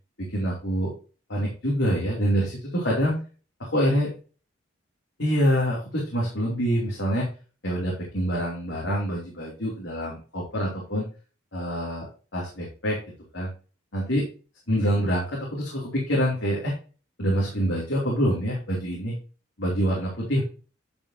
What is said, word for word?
bikin aku panik juga ya, dan dari situ tuh kadang aku akhirnya iya, aku tuh cemas berlebih. Misalnya kayak udah packing barang-barang, baju-baju ke dalam koper ataupun, eee, tas backpack gitu kan. Nanti menjelang berangkat aku tuh suka kepikiran kayak, "Eh, udah masukin baju apa belum ya, baju ini?" Baju warna putih